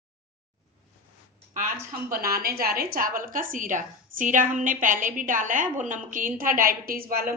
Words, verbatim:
आज हम बनाने जा रहे हैं चावल का सीरा। सीरा हमने पहले भी डाला है, वो नमकीन था डायबिटीज वालों